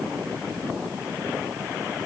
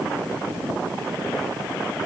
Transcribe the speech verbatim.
(no speech)